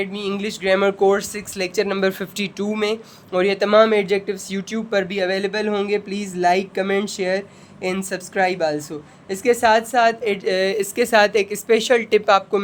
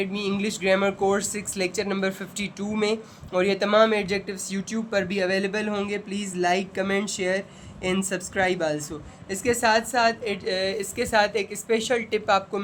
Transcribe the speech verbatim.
Academy English grammar course six lecture number fifty to में, और ये तमाम एडजेक्टिव्स यूट्यूब पर भी अवेलेबल होंगे। Please like comment share and subscribe also. इसके साथ साथ इसके साथ एक स्पेशल टिप आपको